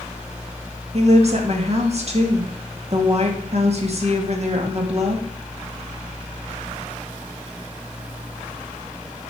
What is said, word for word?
He lives at my house too, the white house you see over there on the bluff.